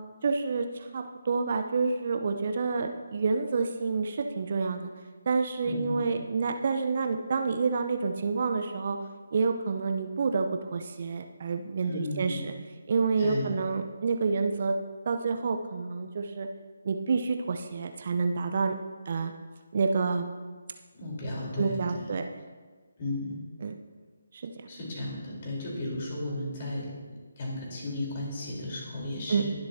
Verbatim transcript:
就是差不多吧，就是我觉得原则性是挺重要的，但是因嗯。为那但是那当你遇到那种情况的时候，也有可能你不得不妥协而面对现实。嗯，因为有可对。能那个原则到最后可能就是你必须妥协才能达到，呃，那个目标，目标，对对。对。嗯。嗯，是这样。是这样的，对。就比如说我们在两个亲密关系的时候也是嗯。